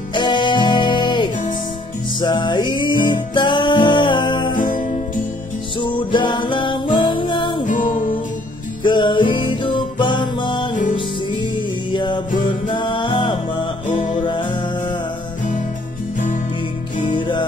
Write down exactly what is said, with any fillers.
X Saitan sudahlah mengganggu kehidupan manusia bernama orang.